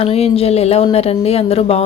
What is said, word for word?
అను Angel ఎలా ఉన్నారండి? అందరూ బాగు